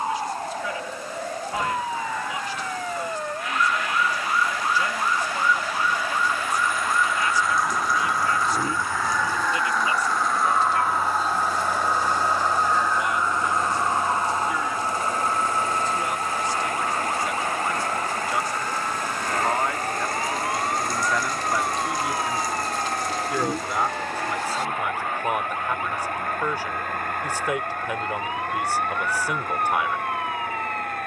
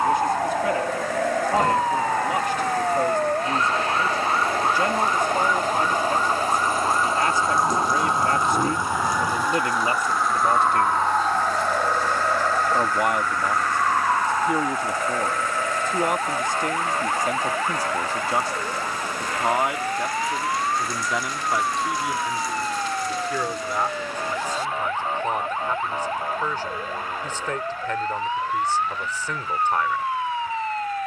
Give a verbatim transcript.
which is his creditor. Time blushed to propose the views of his patron. The general was followed by his excellency. He asked him to trade back street as a living lesson in about doom. Our wild democracy, superior to the foreign, too often disdains the essential principles of justice. His pride and despotism is envenomed by plebeian envy. The heroes of Athens might sometimes applaud the happiness of Persia, whose fate depended on the caprice of a single tyrant.